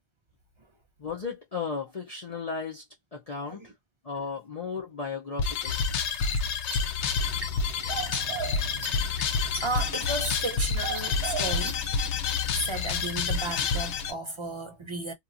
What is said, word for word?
Was it a fictionalized account or more biographical? Uh, it was fictional story set against the backdrop of a real